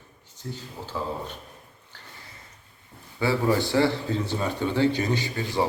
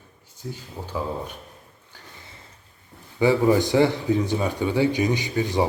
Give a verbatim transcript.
kiçik otağı var. Və burası birinci mərtəbədə geniş bir zal.